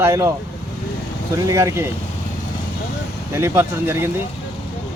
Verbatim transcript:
స్థాయిలో సునీల్ గారికి తెలియపరచడం జరిగింది.